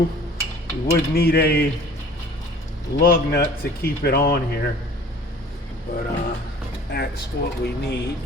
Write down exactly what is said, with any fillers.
We would need a lug nut to keep it on here, but uh, that's what we need.